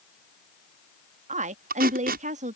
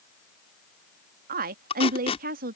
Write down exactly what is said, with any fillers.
I and Blade Castle